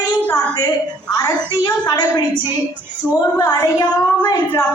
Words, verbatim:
காத்து அறத்தையும் கடைபிடிச்சு சோர்வு அடையாம இருக்கிற